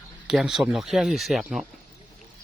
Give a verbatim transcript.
แกงส้มดอกแค่ที่แซ่บเนาะ